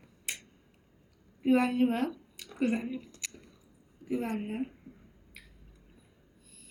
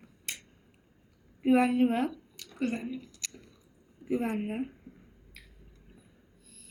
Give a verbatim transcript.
Güvenli mi? Güvenli. Güvenli.